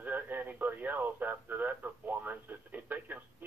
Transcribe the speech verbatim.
anybody else after that performance, if they can